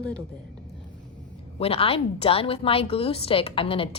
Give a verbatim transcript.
little bit. When I'm done with my glue stick, I'm gonna